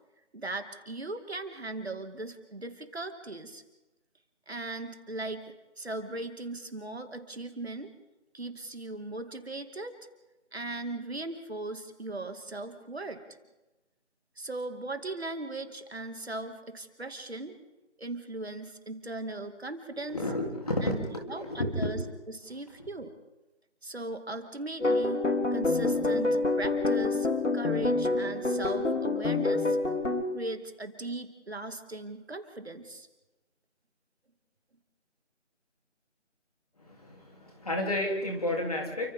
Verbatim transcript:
that you can handle the difficulties, and like celebrating small achievement keeps you motivated and reinforce your self-worth. So body language and self-expression influence internal confidence and how others perceive you. So ultimately, consistent practice, courage, and self awareness creates a deep, lasting confidence. Another important aspect